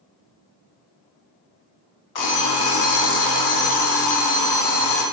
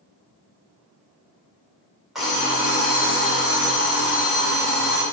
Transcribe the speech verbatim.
(no speech)